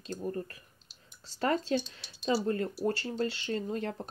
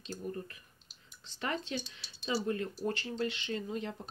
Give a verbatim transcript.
будут кстати. Там были очень большие, но я пока